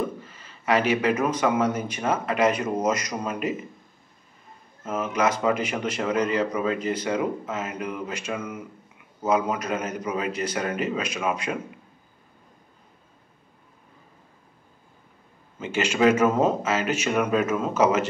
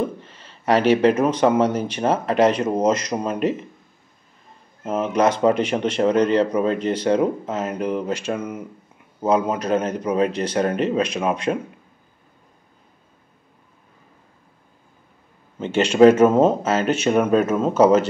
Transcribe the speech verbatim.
And ఈ బెడ్రూమ్కి సంబంధించిన అటాచ్డ్ వాష్రూమ్ అండి. గ్లాస్ పార్టీషన్తో షవర్ ఏరియా ప్రొవైడ్ చేశారు అండ్ వెస్టర్న్ వాల్ మౌంటెడ్ అనేది ప్రొవైడ్ చేశారండి, western option. Me guest bedroom and children bedroom cover